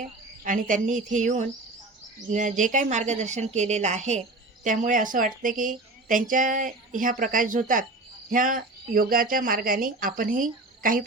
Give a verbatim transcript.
आणि त्यांनी इथे येऊन जे काही मार्गदर्शन केलेलं आहे त्यामुळे असं वाटतं की त्यांच्या ह्या प्रकाश झोतात ह्या योगाच्या मार्गाने आपणही काही